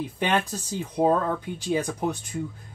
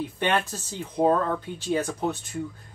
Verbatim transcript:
fantasy horror R P G as opposed to